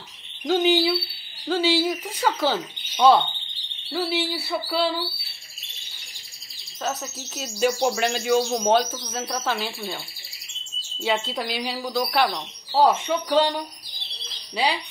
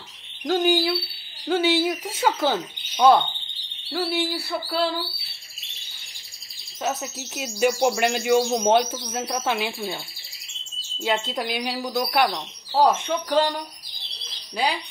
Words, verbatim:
No ninho, no ninho, tudo chocando. Ó, no ninho chocando. Só essa aqui que deu problema de ovo mole, tô fazendo tratamento nela. E aqui também a gente mudou o canal. Ó, chocando, né?